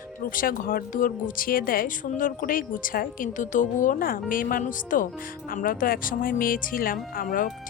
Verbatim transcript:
রূপসা ঘর দুয়ার গুছিয়ে দেয়, সুন্দর করেই গুছায়, কিন্তু তবুও না মেয়ে মানুষ তো, আমরা তো একসময় মেয়ে ছিলাম, আমরাও